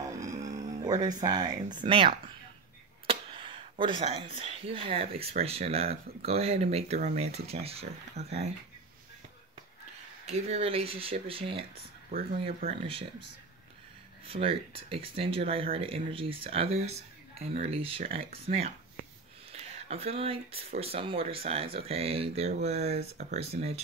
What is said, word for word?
Um, water signs. Now, water signs, you have expressed your love. Go ahead and make the romantic gesture, okay? Give your relationship a chance. Work on your partnerships. Flirt. Extend your lighthearted energies to others and release your ex. Now, I'm feeling like for some water signs, okay, there was a person that